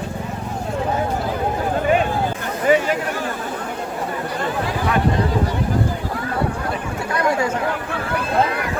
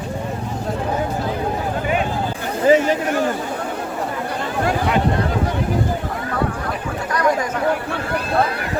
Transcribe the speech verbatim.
काय माहिती आहे